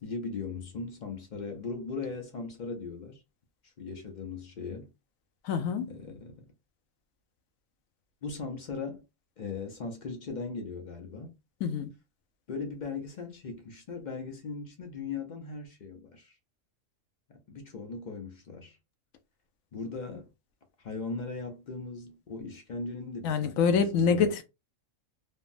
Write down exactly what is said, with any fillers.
İyi biliyor musun? Samsara, bur buraya Samsara diyorlar. Şu yaşadığımız şeye. Hı hı. Ee, bu Samsara e, Sanskritçeden geliyor galiba. Hı hı. Böyle bir belgesel çekmişler. Belgeselin içinde dünyadan her şey var. Yani birçoğunu koymuşlar. Burada hayvanlara yaptığımız o işkencenin de bir Yani böyle parçası. negatif